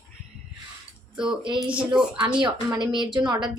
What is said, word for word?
তো এই হলো আমি মানে মেয়ের জন্য অর্ডার